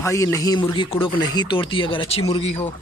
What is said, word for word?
भाई नहीं, मुर्गी कुड़ुक नहीं तोड़ती अगर अच्छी मुर्गी हो।